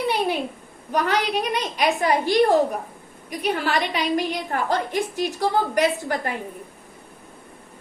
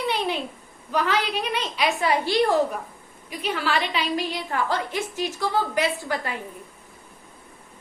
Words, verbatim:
नहीं नहीं, वहां ये कहेंगे नहीं ऐसा ही होगा क्योंकि हमारे टाइम में ये था, और इस चीज को वो बेस्ट बताएंगे।